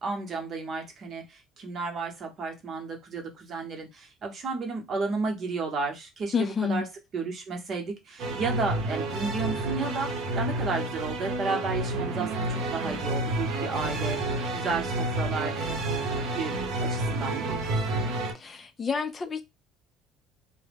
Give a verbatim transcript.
amcamdayım artık hani kimler varsa apartmanda kuz ya da kuzenlerin. Ya şu an benim alanıma giriyorlar. Hı Keşke bu hı. kadar sık görüşmeseydik. Ya da yani bunu diyor musun ya da ya ne kadar güzel oldu. Hep beraber yaşamamız aslında çok daha iyi oldu. Büyük bir aile, güzel sofralar bir açısından. Yani tabii